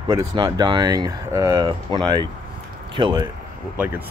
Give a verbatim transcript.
but it's not dying uh, when I kill it like it's